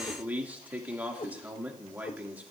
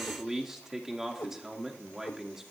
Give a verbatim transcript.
The police taking off his helmet and wiping his face.